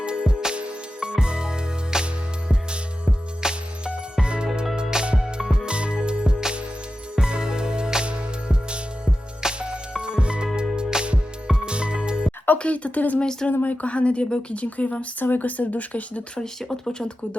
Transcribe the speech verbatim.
Okej, okay, to tyle z mojej strony, moje kochane diabełki. Dziękuję Wam z całego serduszka, jeśli dotrwaliście od początku do